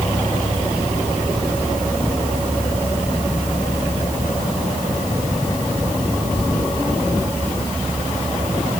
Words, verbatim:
(no speech)